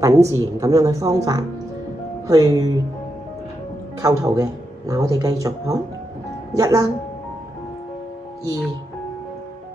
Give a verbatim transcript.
品自然咁樣嘅方法去構圖嘅。嗱，我哋繼續嗬，一啦，二。